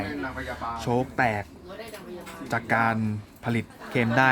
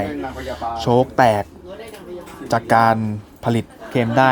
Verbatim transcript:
โชคแตกจากการผลิตเคนได้